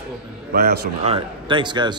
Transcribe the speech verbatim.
By Aspen. All right. Thanks, guys.